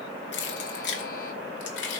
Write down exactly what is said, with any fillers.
(no speech)